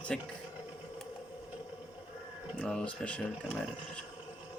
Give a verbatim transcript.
Cyk. No, z pierwszego kamery.